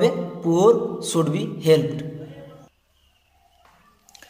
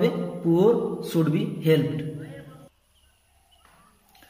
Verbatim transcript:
poor should be helped.